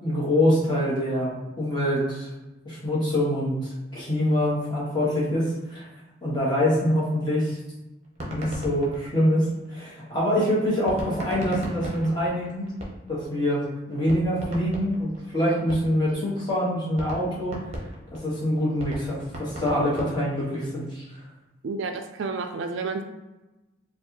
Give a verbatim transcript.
'n Großteil der Umweltverschmutzung und Klima verantwortlich ist und da Reisen hoffentlich nicht so schlimm ist. Aber ich würde mich auch darauf einlassen, dass wir uns einigen, dass wir weniger fliegen und vielleicht ein bisschen mehr Zug fahren, ein bisschen mehr Auto, dass es einen guten Mix hat, dass da alle Parteien glücklich sind. Ja, das können wir machen. Also wenn man